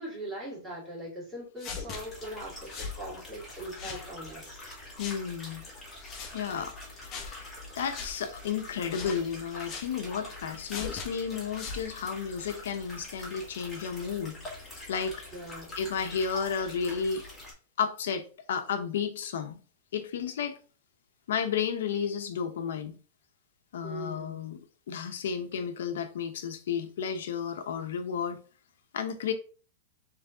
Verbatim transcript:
realize that uh, like a simple song could have such a complex impact on us. Hmm. Yeah, that's incredible, you know. I think what fascinates me most is how music can instantly change your mood. Like, Yeah. if I hear a really upset, uh, upbeat song, it feels like my brain releases dopamine, Hmm. um, the same chemical that makes us feel pleasure or reward. And the